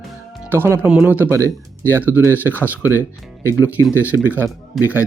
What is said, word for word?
তখন আপনার মনে হতে পারে যে এত দূরে এসে খাস করে এগুলো কিনতে এসে বেকার বেকায়